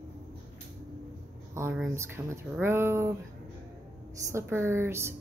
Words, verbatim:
All rooms come with a robe, slippers,